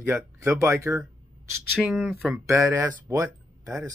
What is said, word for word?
You got The Biker, Ching from Badass, what? Badass